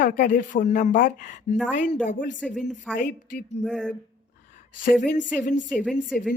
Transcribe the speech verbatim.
সরকারের phone number nine double seven five seven seven seven seven